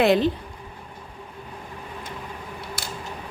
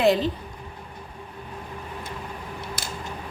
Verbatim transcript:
L